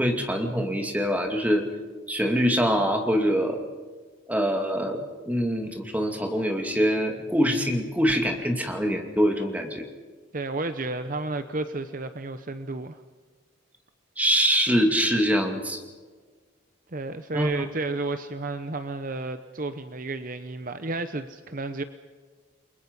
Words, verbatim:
会传统一些吧，就是旋律上啊，或者，呃，嗯，怎么说呢？草东有一些故事性故事感更强一点，给我一种感觉。对，我也觉得他们的歌词写的很有深度。是是这样子。对，所以这也是我喜欢他们的作品的一个原因吧。一开始可能只有